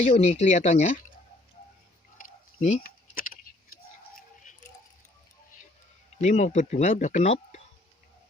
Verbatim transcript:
Yun nih kelihatannya. Nih. Ini mau berbunga udah kenop.